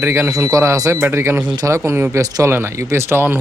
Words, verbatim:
Battery connection করা আছে, battery connection ছাড়া কোনো ইউপিএস চলে না। ইউপিএসটা অন